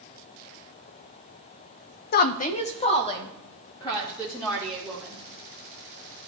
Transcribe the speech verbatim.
"Something is falling!" cried the Thénardier woman.